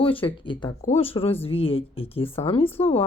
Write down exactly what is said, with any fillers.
і також розвіять і ті самі слова.